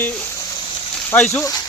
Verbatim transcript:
পাইছোঁ